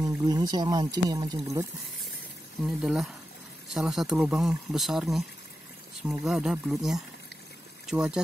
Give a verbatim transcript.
Minggu ini saya mancing ya, mancing belut. Ini adalah salah satu lubang besar nih. Semoga ada belutnya. Cuaca